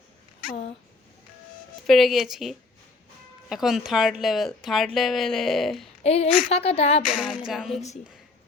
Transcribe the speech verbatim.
হ্যাঁ পেরে গিয়েছি। এখন থার্ড লেভেল থার্ড লেভেলে এই এই ফাঁকাটা দেখছি